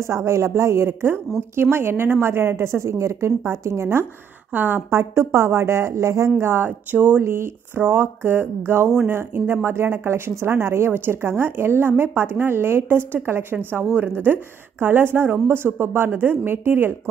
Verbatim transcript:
அவைலபிளாக இருக்குது. முக்கியமாக என்னென்ன மாதிரியான ட்ரெஸ்ஸஸ் இங்கே இருக்குதுன்னு பார்த்தீங்கன்னா பட்டு பாவாடை, லெஹங்கா, சோலி, ஃப்ராக்கு, கவுனு இந்த மாதிரியான கலெக்ஷன்ஸ்லாம் நிறைய வச்சுருக்காங்க. எல்லாமே பார்த்திங்கன்னா லேட்டஸ்ட்டு கலெக்ஷன்ஸாகவும் இருந்தது. கலர்ஸ்லாம் ரொம்ப சூப்பராக இருந்தது. மெட்டீரியல்